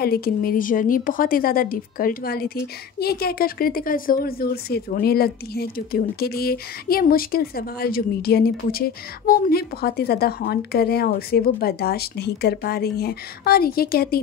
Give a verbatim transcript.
लेकिन मेरी जर्नी बहुत ही ज़्यादा डिफ़िकल्ट वाली थी। ये कहकर कृतिका ज़ोर ज़ोर से रोने लगती हैं क्योंकि उनके लिए ये मुश्किल सवाल जो मीडिया ने पूछे वो उन्हें बहुत ही ज़्यादा हॉन्ट कर रहे हैं और उसे वो बर्दाश्त नहीं कर पा रही हैं। और ये कहती